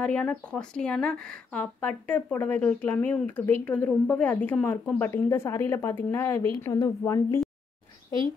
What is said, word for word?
மாதிரியான காஸ்ட்லியான பட்டு புடவைகளுக்கு எல்லாமே உங்களுக்கு வெயிட் வந்து ரொம்பவே அதிகமாக இருக்கும். பட் இந்த சாரியில் பார்த்தீங்கன்னா வெயிட் வந்து ஒன்லி எயிட்